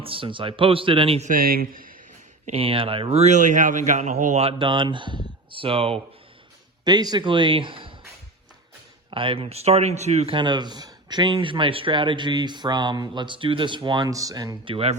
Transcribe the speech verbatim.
since I posted anything, and I really haven't gotten a whole lot done. So basically, I'm starting to kind of change my strategy from let's do this once and do everything